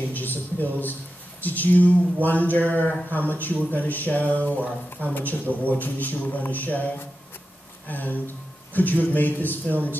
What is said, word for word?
pages of pills. Did you wonder how much you were going to show or how much of the orgies you were going to show? And could you have made this film